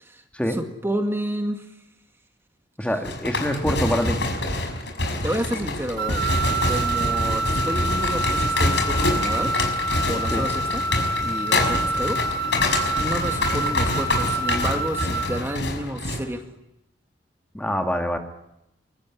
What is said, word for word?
Sí. Suponen. O sea, es un esfuerzo para ti. Te voy a ser sincero, como estoy viendo la resistencia ¿verdad? Por la zona sexta y la zona no me supone un esfuerzo, sin embargo, si ganar el mínimo sí sería. Ah, vale, vale.